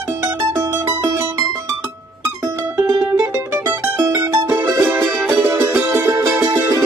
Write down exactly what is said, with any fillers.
(no speech)